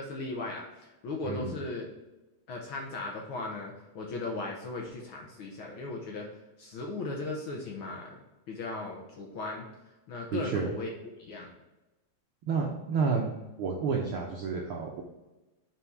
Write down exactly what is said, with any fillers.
是例外啊。如果都是呃掺杂的话呢，我觉得我还是会去尝试一下的，因为我觉得食物的这个事情嘛比较主观，那个人口味不一样。那那我问一下，就是呃，